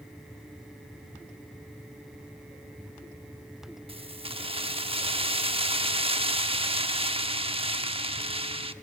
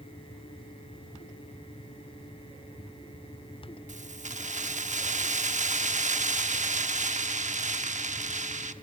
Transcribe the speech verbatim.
(no speech)